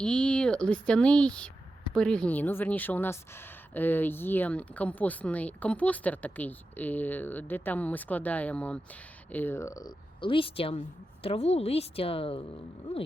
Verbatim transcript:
і листяний перегній. Ну, верніше, у нас є компостний, компостер такий, де там ми складаємо листя, траву, листя, ну,